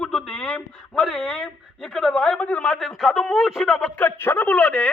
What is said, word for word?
మరి ఇక్కడ రాయబడిన మాట కనుమూసిన ఒక్క క్షణములోనే